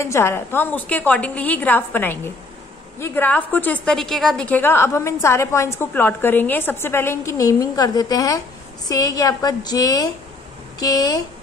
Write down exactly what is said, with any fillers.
जा रहा है, तो हम उसके अकॉर्डिंगली ही ग्राफ बनाएंगे। ये ग्राफ कुछ इस तरीके का दिखेगा। अब हम इन सारे पॉइंट्स को प्लॉट करेंगे। सबसे पहले इनकी नेमिंग कर देते हैं। से ये आपका जे के